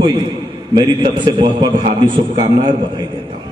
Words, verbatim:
मेरी तरफ से बहुत बहुत हार्दिक शुभकामनाएं और बधाई देता हूँ।